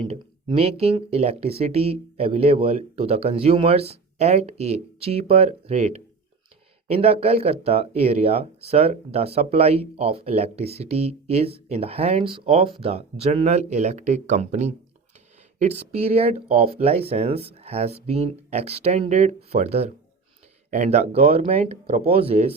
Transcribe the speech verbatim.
and making electricity available to the consumers at a cheaper rate. In the Calcutta area, sir, the supply of electricity is in the hands of the General Electric Company. Its period of license has been extended further, and the government proposes